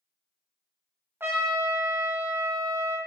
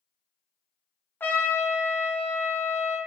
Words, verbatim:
(no speech)